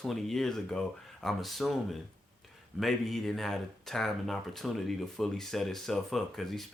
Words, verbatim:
twenty years ago, I'm assuming maybe he didn't have the time and opportunity to fully set himself up because he spent